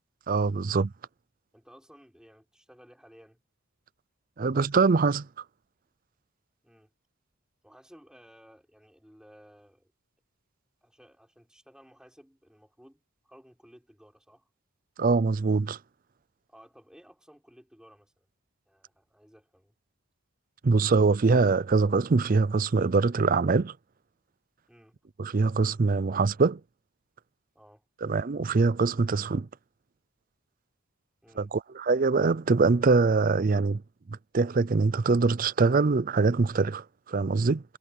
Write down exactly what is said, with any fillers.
اه بالظبط. انت اصلا يعني بتشتغل ايه حاليا؟ آه، بشتغل محاسب. مم. محاسب، آه يعني ال عشان عشان تشتغل محاسب المفروض خرج من كلية تجارة، صح؟ اه مظبوط. اه، طب ايه اقسام كلية تجارة مثلا؟ آه عايز افهم. بص، هو فيها كذا قسم. فيها قسم إدارة الأعمال، امم. وفيها قسم محاسبة، اه. تمام، وفيها قسم تسويق. امم. فكل حاجة بقى بتبقى انت يعني بتحلك ان انت تقدر تشتغل حاجات مختلفة. فاهم قصدي؟